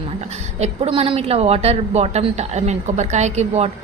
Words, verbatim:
అనమాట. ఎప్పుడు మనం ఇట్లా water bottom I mean కొబ్బరికాయకి water